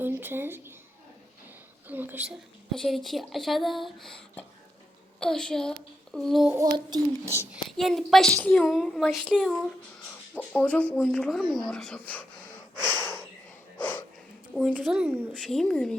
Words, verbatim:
Önce arkadaşlar aşağıdaki aşağıda aşağı loading yani başlıyor başlıyor. Bu acaba oyuncular mı var acaba? Oyuncuların şeyi mi öyle?